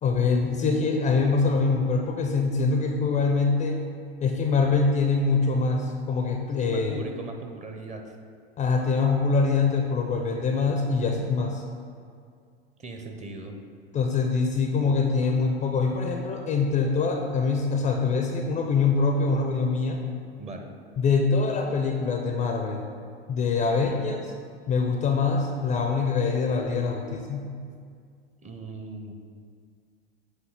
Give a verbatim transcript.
Okey, sí, es que a mí me pasa lo mismo, pero es porque sien siento que es que igualmente es que Marvel tiene mucho más, como que, Más eh público, más popularidad. ajá, tiene más popularidad, entonces por lo cual vende más y hacen más. Tiene sentido. Entonces, D C como que tiene muy poco. A mí, por ejemplo, entre todas, a mí, o sea, te voy a decir una opinión propia, una opinión mía. Vale. De todas las películas de Marvel, de Avengers, me gusta más la única que hay de la Liga de la Justicia. Mm,